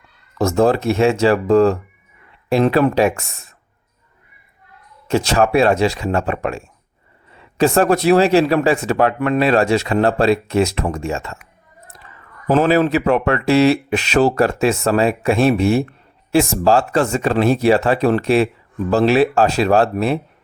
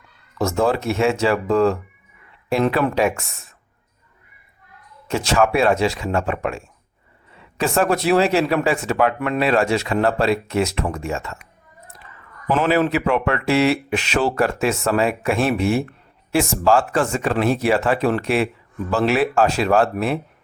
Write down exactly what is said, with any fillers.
उस दौर की है जब इनकम टैक्स के छापे राजेश खन्ना पर पड़े। किस्सा कुछ यूँ है कि इनकम टैक्स डिपार्टमेंट ने राजेश खन्ना पर एक केस ठोंक दिया था। उन्होंने उनकी प्रॉपर्टी शो करते समय कहीं भी इस बात का जिक्र नहीं किया था कि उनके बंगले आशीर्वाद में